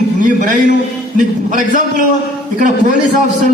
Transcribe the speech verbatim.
నీ బ్రెయిన్ నీకు for example ఇక్కడ పోలీస్ ఆఫీసర్